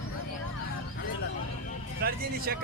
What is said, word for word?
Sardini şaka.